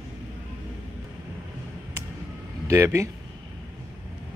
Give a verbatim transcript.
Debbie?